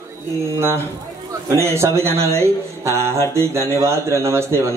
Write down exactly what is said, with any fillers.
भने सबैजनालाई हार्दिक धन्यवाद र नमस्ते।